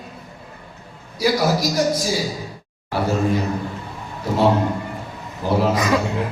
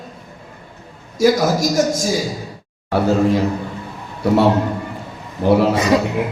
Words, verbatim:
એક હકીકત છે. આદરણીય તમામ મૌલાના